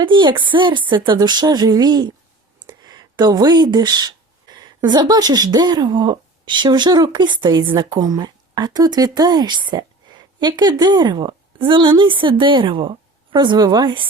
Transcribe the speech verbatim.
Тоді, як серце та душа живі, то вийдеш, забачиш дерево, що вже роки стоїть знакоме, а тут вітаєшся, яке дерево, зеленися дерево, розвивайся.